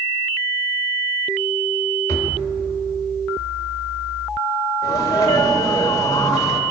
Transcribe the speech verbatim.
(no speech)